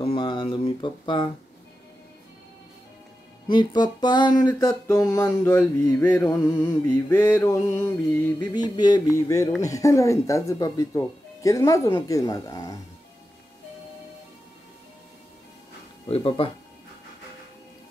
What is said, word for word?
Tomando mi papá. Mi papá no le está tomando al biberón, biberón, bi, bi, bi, bi, biberón. La aventaste, papito. ¿Quieres más o no quieres más? Ah. Oye, papá.